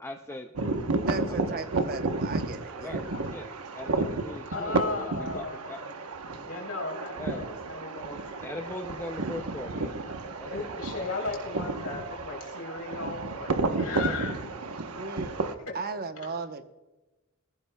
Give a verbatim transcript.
I said that's a type of edible. I get it. Right. Yeah. Edibles is really cool. Uh, we talk about. Yeah, no. Yeah. Edibles is on the first floor. Shay, I like the ones that like cereal. I love all the